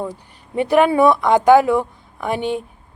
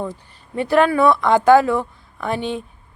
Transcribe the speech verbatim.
मित्रांनो, आता आलो आणि